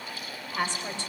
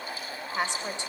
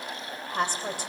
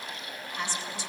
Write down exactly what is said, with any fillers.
Pass for two.